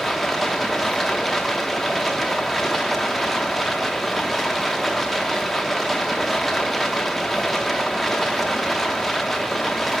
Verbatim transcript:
(no speech)